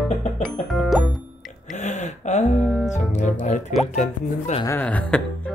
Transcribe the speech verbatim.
아 정말 말 더럽게 안 듣는다.